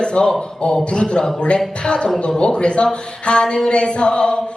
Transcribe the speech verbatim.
어, 부르더라고. 랩파 정도로. 그래서 하늘에서